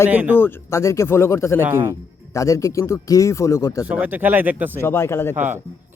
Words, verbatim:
কিন্তু তাদেরকে ফলো করতেছে না কেউ, তাদেরকে কিন্তু কেউই ফলো করতেছে না, সবাই তো খেলাই দেখতেছে, সবাই খেলা দেখতেছে।